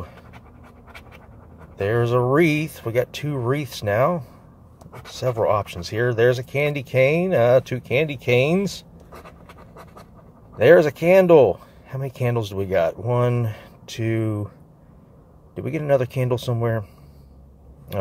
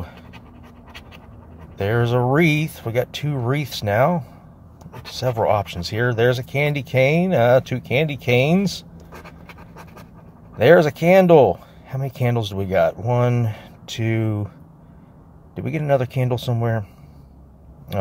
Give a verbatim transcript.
there's a wreath. We got two wreaths now. Several options here. There's a candy cane, uh, two candy canes. There's a candle. How many candles do we got? One, two. Did we get another candle somewhere?